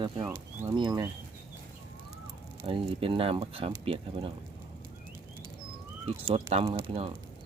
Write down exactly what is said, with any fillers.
พี่น้องว่ามียังไงอันนี้เป็นน้ำมะขามเปียกครับพี่น้องพริกสดตำครับพี่น้อง